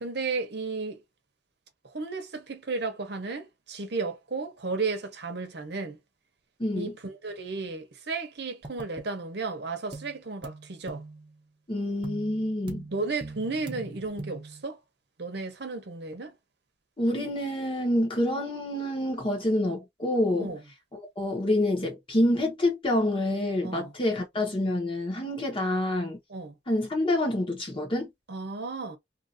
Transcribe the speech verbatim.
근데 이 홈레스 피플이라고 하는 집이 없고 거리에서 잠을 자는 이 음, 분들이 쓰레기통을 내다 놓으면 와서 쓰레기통을 막 뒤져. 음. 너네 동네에는 이런 게 없어? 너네 사는 동네에는? 우리는 그런 거지는 없고, 어, 어, 우리는 이제 빈 페트병을 어, 마트에 갖다 주면은 한 개당 어. 한 삼백 원 정도 주거든? 아,